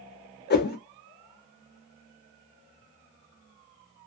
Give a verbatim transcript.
(no speech)